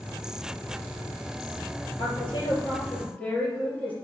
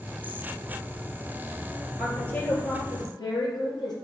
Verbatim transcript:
Our potato crop is very good this